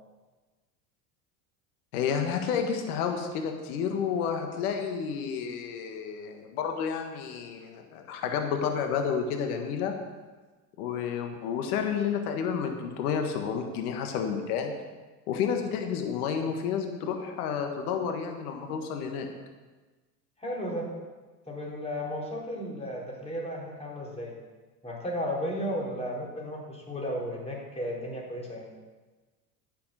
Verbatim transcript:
هي يعني هتلاقي guest house كده كتير، وهتلاقي برضه يعني حاجات بطابع بدوي كده جميلة. و- وسعر الليلة تقريبا من تلتمية ل سبعمية جنيه حسب المكان. وفي ناس بتحجز اونلاين، وفي ناس بتروح آه، تدور يعني لما توصل هناك. حلو ده. طب المواصلات الداخلية بقى هناك عاملة ازاي؟ محتاج عربية ولا ممكن أروح بسهولة وهناك الدنيا كويسة يعني؟